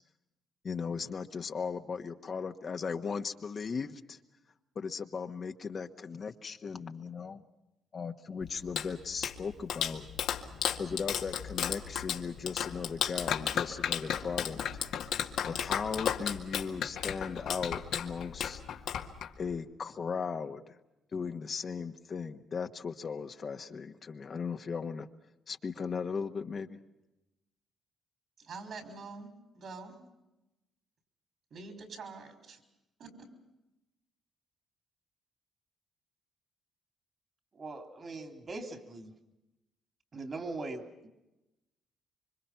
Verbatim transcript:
You know, it's not just all about your product as I once believed, but it's about making that connection, you know, uh, to which Levette spoke about. Because without that connection, you're just another guy, you're just another product. But how do you stand out amongst a crowd doing the same thing? That's what's always fascinating to me. I don't know if y'all want to speak on that a little bit, maybe. I'll let Mo go. Lead the charge. Well, I mean, basically, the number way